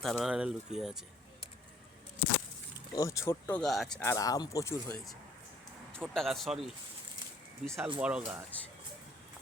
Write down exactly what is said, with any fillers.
তার আড়ালে লুকিয়ে আছে। ও ছোট্ট গাছ, আর আম প্রচুর হয়েছে। ছোট্ট গাছ, সরি বিশাল বড় গাছ।